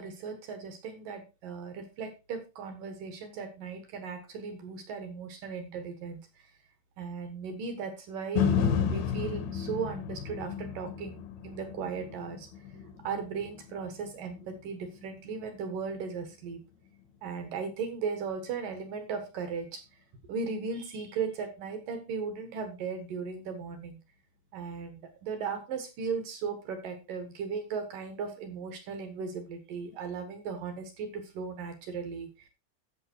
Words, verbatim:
Research suggesting that uh, reflective conversations at night can actually boost our emotional intelligence. And maybe that's why we feel so understood after talking in the quiet hours. Our brains process empathy differently when the world is asleep. And I think there's also an element of courage. We reveal secrets at night that we wouldn't have dared during the morning. And the darkness feels so protective, giving a kind of emotional invisibility, allowing the honesty to flow naturally.